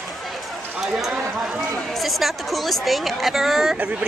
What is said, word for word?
Is this not the coolest thing ever? Everybody